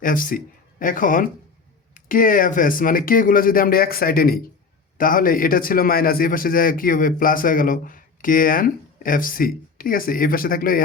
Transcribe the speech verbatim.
F C. এখন K F S মানে কেগুলো যদি আমরা এক সাইডে নিই তাহলে এটা ছিল মাইনাস, এই পাশে যায় কী হবে প্লাস হয়ে গেল কে এন এফ সি, ঠিক আছে, এই পাশে থাকলে